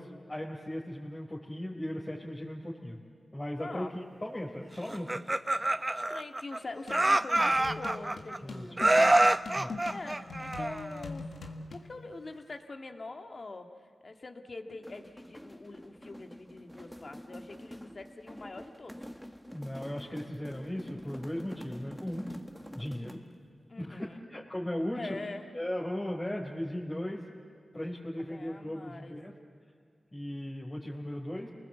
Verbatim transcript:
aí no sexto diminui um pouquinho e aí no sétimo diminui um pouquinho. Mas ah. até o quinto só aumenta, só aumenta. Estranho que o sétimo foi Porque o livro sete foi menor, sendo que é dividido, o filme é dividido em duas partes. Eu achei que o livro sete seria o maior de todos. Não, eu acho que eles fizeram isso por dois motivos, né? Um, dinheiro. Uhum. Como é útil, é. É, vamos né, dividir em dois pra gente poder vender é, o globo de criança. E o motivo número dois